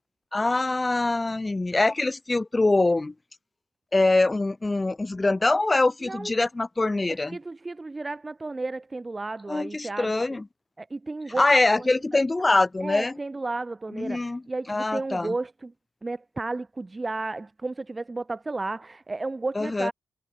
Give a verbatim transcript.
Ai, é aqueles filtro, é, um- um- uns grandão ou é o filtro Não, direto na é torneira? filtro filtro direto na torneira que tem do lado, Ai, aí que você abre estranho. é, e tem um gosto Ah, é, aquele que tem do lado, é, que né? tem do lado da torneira. Uhum. E aí, tipo, tem Ah, um tá. gosto metálico de ar, de como se eu tivesse botado, sei lá, é é um gosto Aham. metálico.